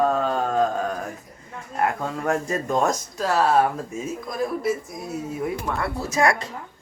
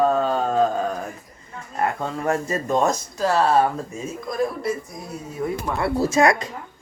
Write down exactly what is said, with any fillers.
এখন বাজে দশটা, আমরা দেরি করে উঠেছি। ওই মা কুছাক